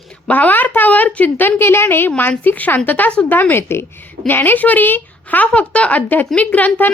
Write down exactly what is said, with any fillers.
भावार्थावर चिंतन केल्याने मानसिक शांतता सुद्धा मिळते. ज्ञानेश्वरी हा फक्त आध्यात्मिक ग्रंथ